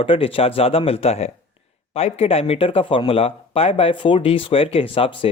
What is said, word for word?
Water discharge ज़्यादा मिलता है। पाइप के डायमीटर का formula pi by four D square के हिसाब से